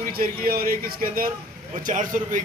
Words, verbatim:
चरखी और एक इसके अंदर वो चार सौ रुपए